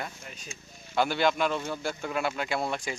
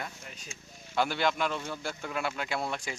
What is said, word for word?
বান্ধবী আপনার অভিমত ব্যক্ত করেন, আপনার কেমন লাগছে?